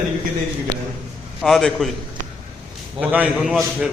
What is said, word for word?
ਆ ਦੇਖੋ ਜੀ ਦਿਖਾਈ ਤੁਹਾਨੂੰ ਅੱਜ ਫਿਰ